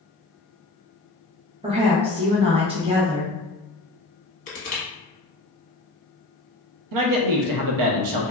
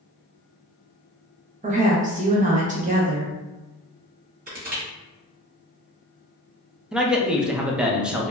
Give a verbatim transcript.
Perhaps you and I together. Can I get leave to have a bed and shelter